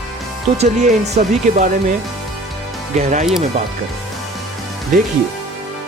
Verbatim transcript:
तो चलिए इन सभी के बारे में गहराई में बात करें। देखिए,